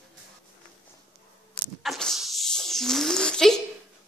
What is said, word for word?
See?